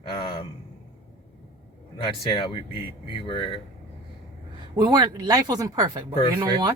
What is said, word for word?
Um, not saying that we we, we were. We weren't. Life wasn't perfect, but perfect. You know what?